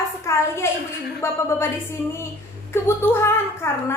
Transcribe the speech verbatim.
sekali ya ibu-ibu bapak-bapak di sini kebutuhan karena